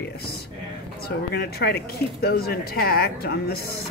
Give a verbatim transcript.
So we're going to try to keep those intact on this